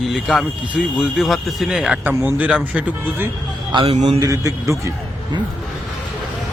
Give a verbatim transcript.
কি লেখা আমি কিছুই বুঝতে পারতেছি না। একটা মন্দির আমি সেটুকু বুঝি, আমি মন্দিরের দিক ঢুকি। হুম